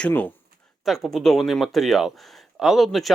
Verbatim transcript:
товщину. Так побудований матеріал. Але одночасно